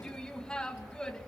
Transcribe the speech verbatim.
Do you have good